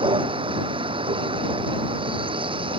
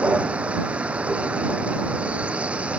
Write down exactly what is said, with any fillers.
(no speech)